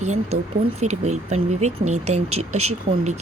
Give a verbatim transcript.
यंतो कोण फिरवेल, पण विवेकने त्यांची अशी कोंडी